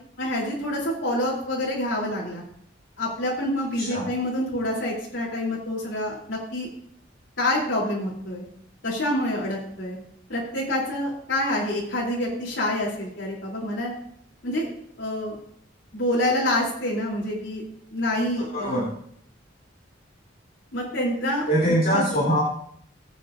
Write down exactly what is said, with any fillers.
मग ह्याची थोडंसं फॉलोअप वगैरे घ्यावं लागला. आपल्या पण मग बिझी टाईममधून थोडासा एक्स्ट्रा टाईम तो सगळा नक्की काय प्रॉब्लेम होतोय, कशामुळे अडकतोय, प्रत्येकाचं काय आहे. एखादी व्यक्ती शाय असेल की अरे बाबा मला म्हणजे बोलायला लाजते ना, म्हणजे की नाही, मग त्यांचा त्यांचा स्वभाव